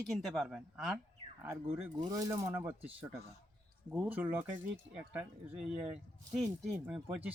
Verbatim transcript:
কিনতে পারবেন। আর আর গুড় গুড় হইলো মনে বত্রিশশো টাকা, গুড় ষোলো কেজি একটা ইয়ে টিন টিন পঁচিশ